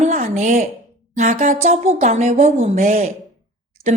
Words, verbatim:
လာနဲ့ငါကကြောက်ဖို့ကောင်းတဲ့ဝက်ဝံပဲတ